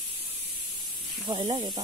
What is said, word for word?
ভয় লাগে।